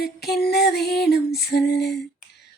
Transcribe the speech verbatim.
என்ன வேணும் சொல்லு